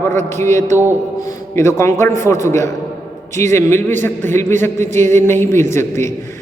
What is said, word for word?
पर रखी हुई है तो ये तो कॉन्करेंट फोर्स हो गया। चीज़ें मिल भी सकती, हिल भी सकती, चीज़ें नहीं भी हिल सकती।